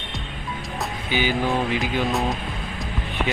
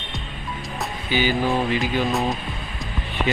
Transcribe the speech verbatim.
ਇਹਨੂੰ ਵੀਡੀਓ ਨੂੰ